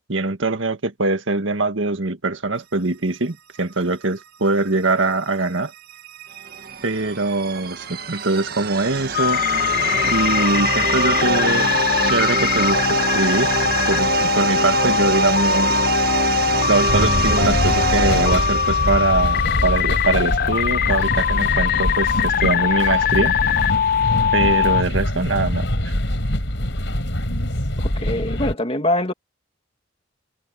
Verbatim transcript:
Y en un torneo que puede ser de más de dos mil personas, pues difícil, siento yo que es poder llegar a, a ganar. Pero sí, entonces como eso, y siento yo que chévere que te guste escribir. Por, por mi parte, yo digamos, solo, solo escribo las cosas que debo hacer pues para, para, el, para el estudio, que ahorita que me encuentro pues estudiando mi maestría, pero de resto nada más. Ok, bueno, también va en